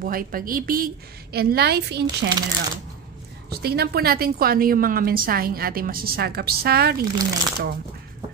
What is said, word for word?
buhay, pag-ibig, and life in general. So, tignan po natin kung ano yung mga mensaheng ating masasagap sa reading na ito.